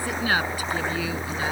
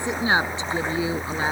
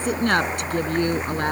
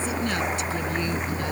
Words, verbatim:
sitting up to give you a